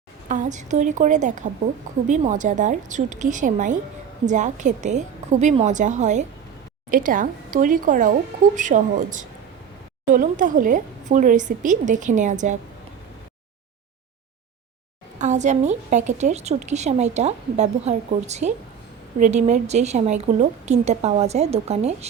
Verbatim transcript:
আজ তৈরি করে দেখাবো খুবই মজাদার চুটকি সেমাই, যা খেতে খুবই মজা হয়। এটা তৈরি করাও খুব সহজ। চলুন তাহলে ফুল রেসিপি দেখে নেওয়া যাক। আজ আমি প্যাকেটের চুটকি সেমাইটা ব্যবহার করছি। রেডিমেড যেই সেমাইগুলো কিনতে পাওয়া যায় দোকানে,